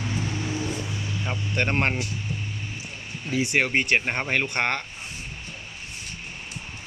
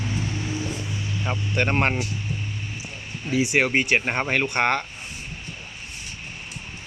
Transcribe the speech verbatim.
ครับเติมน้ำมันดีเซล บี เจ็ด นะครับให้ลูกค้า